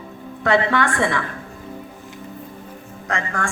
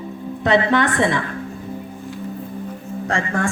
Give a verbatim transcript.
ಪದ್ಮಾಸನ. ಪದ್ಮಾಸನ